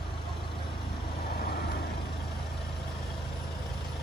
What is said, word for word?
(no speech)